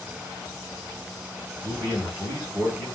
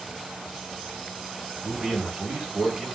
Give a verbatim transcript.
Movie in the police court gets